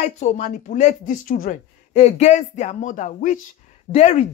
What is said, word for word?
to manipulate these children against their mother, which they